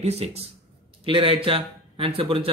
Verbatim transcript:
is x. Clear aicha? Answer purincha?